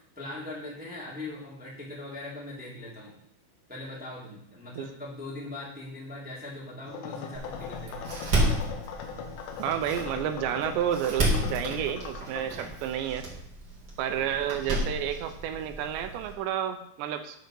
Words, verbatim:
Plan कर लेते हैं अभी। टिकट वगैरह का मैं देख लेता हूँ। पहले बताओ तुम, मतलब कब, दो दिन बाद, तीन दिन बाद, जैसा जो बताओ तो उस हिसाब से टिकट देखते हैं। हाँ भाई, मतलब जाना तो ज़रूर जाएंगे ही, उसमें शक तो नहीं है। पर जैसे एक हफ्ते में निकलना है तो मैं थोड़ा मतलब